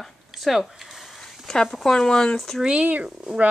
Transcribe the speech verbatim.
So, Capricorn one, three,